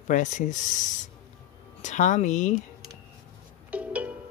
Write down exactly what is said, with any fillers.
press his tummy.